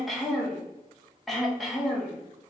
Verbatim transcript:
ahem, ahem.